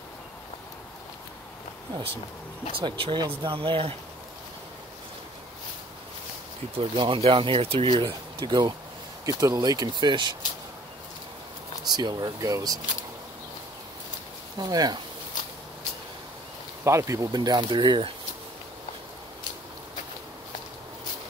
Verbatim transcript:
There's some, looks like trails down there. People are going down here through here to, to go get to the lake and fish. See how where it goes. Oh yeah. A lot of people have been down through here.